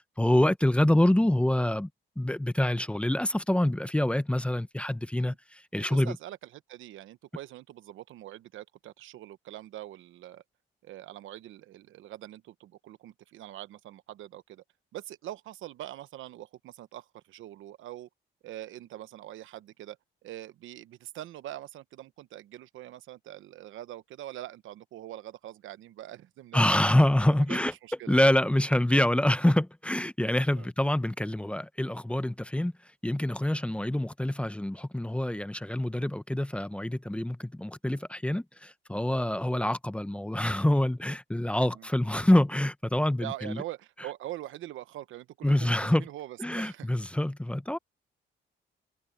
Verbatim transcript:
فهو وقت الغدا برضه هو ب بتاع الشغل، للأسف طبعًا بيبقى في أوقات مثلًا في حد فينا كنت الشغل لسه بيب هاسألك على الحتّة دي، يعني أنتم كويس إن أنتم بتضبّطوا المواعيد بتاعتكم بتاعة الشغل والكلام ده وال آآ على مواعيد ال ال الغدا إن أنتم بتبقوا كلّكم متّفقين على ميعاد مثلًا محدد أو كده، بس لو حصل بقى مثلًا وأخوك مثلًا اتأخّر في شغله أو آآ أنت مثلًا أو أي حد كده آآ بي بتستنوا بقى مثلًا كده ممكن تأجّلوا شوية مثلًا ت ال الغدا وكده والّا لأ أنتم عندكم هو الغدا خلاص جعانين بقى لازم نبيعه فما فيش مشكلة؟ لا، لأ، مش هنبيعه لأ، يعني إحنا ب آه. طبعًا بنكلمه بقى، إيه الأخبار أنت فين؟ يمكن أخويا عشان مواعيده مختلفة عشان بحكم إن هو يعني شغال مدرب أو كده، فمواعيد التمرين ممكن تبقى مختلفة أحيانًا، فهو هو آه. العقبة الموضوع هو ال العائق إمم. في الموضوع، فطبعًا يع يعني بنكل هو هو هو الوحيد اللي بيأخّركم، يعني أنتم كلّكم بالضبط، ملتزمين وهو بس. بالضبط، فطبعًا